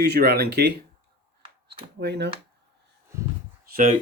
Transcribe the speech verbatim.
use your Allen key. Step away now. So